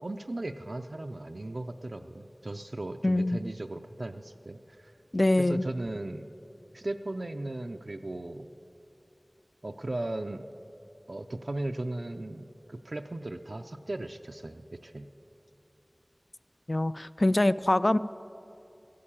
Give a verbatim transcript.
엄청나게 강한 사람은 아닌 것 같더라고요. 저 스스로 좀 음. 메타인지적으로 판단을 했을 때. 그래서 네. 저는 휴대폰에 있는 그리고 어, 그러한 어, 도파민을 주는 그 플랫폼들을 다 삭제를 시켰어요, 애초에. 요 굉장히 과감